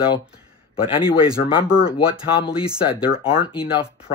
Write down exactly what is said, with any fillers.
So, but anyways, remember what Tom Lee said. There aren't enough